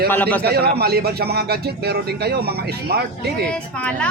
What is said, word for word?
Meron din kayo ha, maliban sa mga gadget, meron din kayo mga smart T V. Yes, mga